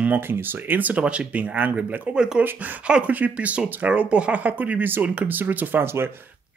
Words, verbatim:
mocking you. So instead of actually being angry, like, oh my gosh, how could you be so terrible? How, how could you be so inconsiderate to fans? Where